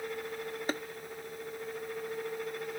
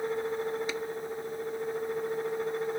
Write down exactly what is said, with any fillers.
(no speech)